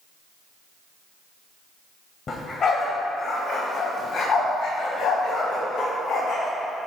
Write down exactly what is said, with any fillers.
(no speech)